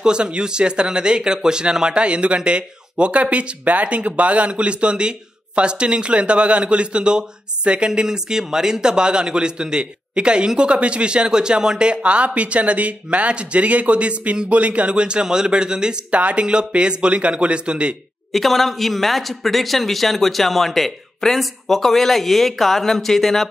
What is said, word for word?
కోసం యూజ్ చేస్తారన్నదే ఇక్కడ క్వశ్చన్ అనమాట. ఎందుకంటే ఒక పిచ్ బ్యాటింగ్ కి బాగా అనుకూలిస్తోంది. ఫస్ట్ ఇన్నింగ్స్ లో ఎంత బాగా అనుకూలిస్తుందో సెకండ్ ఇన్నింగ్స్ కి మరింత బాగా అనుకూలిస్తుంది. ఇక ఇంకొక పిచ్ విషయానికి వచ్చాము అంటే ఆ పిచ్ అన్నది మ్యాచ్ జరిగే కొద్దీ స్పిన్ బౌలింగ్ కి అనుకూలించడం మొదలు పెడుతుంది. స్టార్టింగ్ లో పేస్ బౌలింగ్ అనుకూలిస్తుంది. ఇక మనం ఈ మ్యాచ్ ప్రిడిక్షన్ విషయానికి వచ్చాము అంటే ఫ్రెండ్స్, ఒకవేళ ఏ కారణం చేతైనా